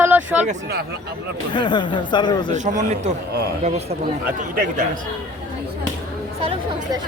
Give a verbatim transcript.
সমন্বিত ব্যবস্থাপনা।